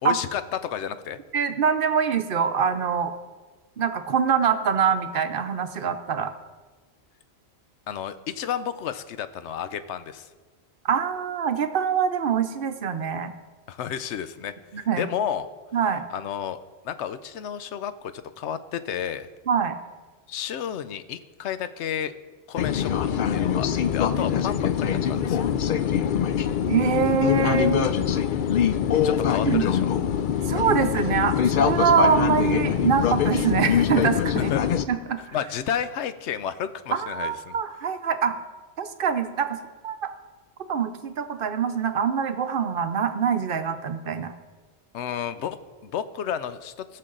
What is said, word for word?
美味しかったとかじゃなくて？え、なんでもいいですよ。あの、なんかこんなのあったな、みたいな話があったら。あの、一番僕が好きだったのは揚げパンです。ああ、揚げパンはでも美味しいですよね。美味しいですね。ではい。も、はあの、なんかうちの小学校ちょっと変わってて、い。はい。週にいっかいだけ米 Taking 食 our っていうの family your があって、あと seatbelt は as パ it ンばっかりだっ contains たんですよ。important safety information. へ In an え。emergency, leave ちょっ all と変わってる valuables でし on ょ？ board. そうですね。あ、 Please それ help us by はあんま handing in り any なかったで rubbish, すね。確 newspapers, か and に。magazines. まあ時代背景もあるかあもしれないですね。あ、はいはい。あ、確かに、なんかそんなことも聞いたことあります。なんかあんまりご飯がな、ない時代があったみたいな。うん、ぼ、僕らの一つ